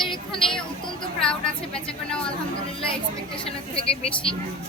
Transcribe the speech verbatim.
এখানে অত্যন্ত ক্রাউড আছে, বেচাকেনাও আলহামদুলিল্লাহ এক্সপেকটেশনের থেকে বেশি।